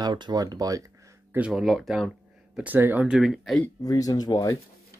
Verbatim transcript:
how to ride the bike because we're on lockdown. But today I'm doing eight reasons why